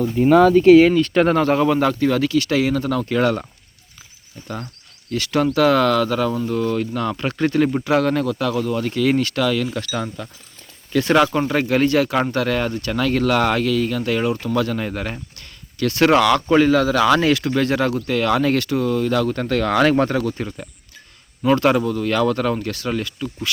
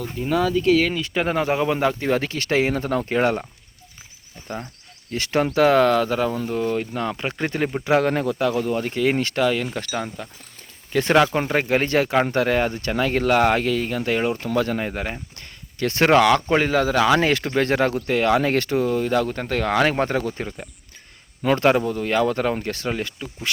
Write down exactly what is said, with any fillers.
ದಿನ ಅದಕ್ಕೆ ಏನು ಇಷ್ಟ ಅಂತ ನಾವು ತಗೊಬಂದು ಹಾಕ್ತೀವಿ, ಅದಕ್ಕೆ ಇಷ್ಟ ಏನಂತ ನಾವು ಕೇಳಲ್ಲ ಆಯಿತಾ. ಎಷ್ಟು ಅಂತ ಅದರ ಒಂದು ಇದನ್ನ ಪ್ರಕೃತಿಲಿ ಬಿಟ್ಟಾಗೇ ಗೊತ್ತಾಗೋದು ಅದಕ್ಕೆ ಏನು ಇಷ್ಟ ಏನು ಕಷ್ಟ ಅಂತ. ಕೆಸರು ಹಾಕ್ಕೊಂಡ್ರೆ ಗಲೀಜಾಗಿ ಕಾಣ್ತಾರೆ, ಅದು ಚೆನ್ನಾಗಿಲ್ಲ ಹಾಗೆ ಹೀಗೆ ಅಂತ ಹೇಳೋರು ತುಂಬ ಜನ ಇದ್ದಾರೆ. ಕೆಸರು ಹಾಕ್ಕೊಳ್ಳಿಲ್ಲ ಆದರೆ ಆನೆ ಎಷ್ಟು ಬೇಜಾರಾಗುತ್ತೆ, ಆನೆಗೆ ಎಷ್ಟು ಇದಾಗುತ್ತೆ ಅಂತ ಆನೆಗೆ ಮಾತ್ರ ಗೊತ್ತಿರುತ್ತೆ. ನೋಡ್ತಾ ಇರ್ಬೋದು ಯಾವ ಥರ ಒಂದು ಕೆಸರಲ್ಲಿ ಎಷ್ಟು ಖುಷಿ